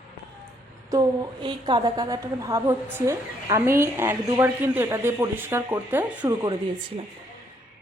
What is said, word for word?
তো এই কাদা কাদাটার ভাব হচ্ছে, আমি এক দুবার কিন্তু এটা দিয়ে পরিষ্কার করতে শুরু করে দিয়েছিলাম।